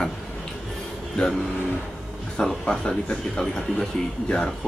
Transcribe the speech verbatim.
Dan selepas tadi kan kita lihat juga si Jarko